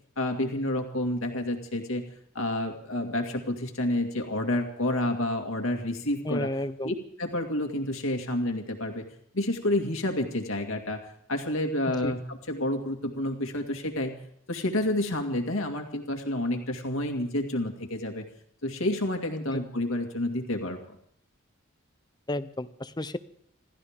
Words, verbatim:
আ বিভিন্ন রকম দেখা যাচ্ছে যে আ আ ব্যবসা প্রতিষ্ঠানে যে অর্ডার করা বা অর্ডার রিসিভ করা, হ্যাঁ, একদম। এই ব্যাপারগুলো কিন্তু সে সামলে নিতে পারবে। বিশেষ করে হিসাবের যে জায়গাটা, আসলে আ জি। সবচেয়ে বড় গুরুত্বপূর্ণ বিষয় তো সেটাই। তো সেটা যদি সামলে দেয়, আমার কিন্তু আসলে অনেকটা সময়ই নিজের জন্য থেকে যাবে। তো সেই সময়টা কিন্তু জি। আমি পরিবারের জন্য দিতে পারব। একদম। আসলে সে